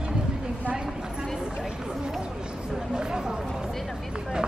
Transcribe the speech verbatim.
Wir sehen auf jeden Fall